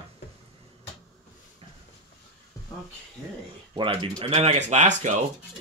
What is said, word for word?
Okay. What I'd be, and then I guess last go.